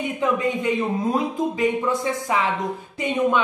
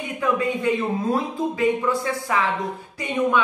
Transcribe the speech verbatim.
Ele também veio muito bem processado, tem uma